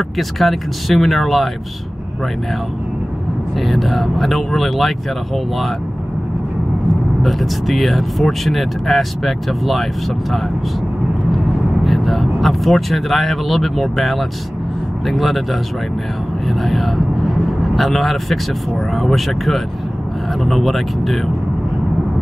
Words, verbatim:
is kind of consuming our lives right now, and um, I don't really like that a whole lot, but it's the unfortunate aspect of life sometimes. And uh, I'm fortunate that I have a little bit more balance than Glenda does right now, and I uh, I don't know how to fix it for her. I wish I could. I don't know what I can do.